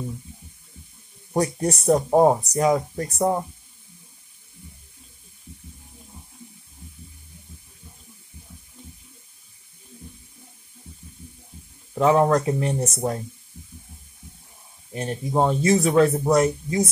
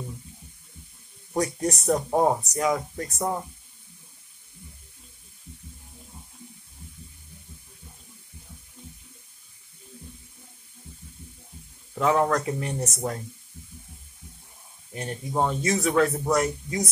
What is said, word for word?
flick this stuff off. See how it flicks off? But I don't recommend this way. And if you're going to use a razor blade, use